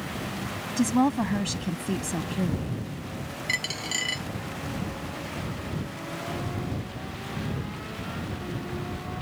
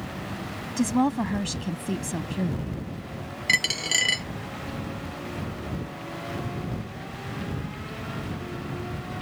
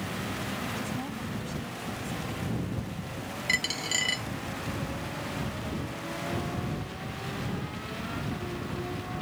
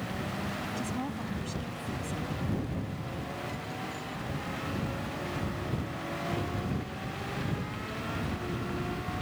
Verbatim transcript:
'Tis well for her she can sleep so purely.